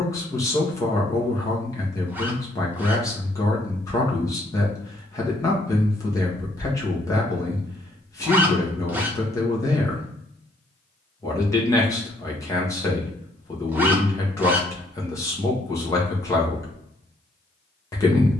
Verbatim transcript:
Forks were so far overhung at their wings by grass and garden produce that, had it not been for their perpetual babbling, few would have noticed that they were there. What it did next, I can't say, for the wind had dropped and the smoke was like a cloud. Beckoning